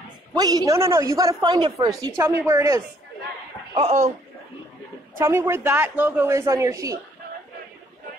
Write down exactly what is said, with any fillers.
Wait, no, no, no. You got to find it first. You tell me where it is. Uh-oh. Tell me where that logo is on your sheet.